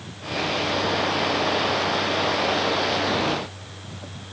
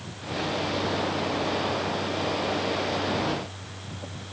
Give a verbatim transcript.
(no speech)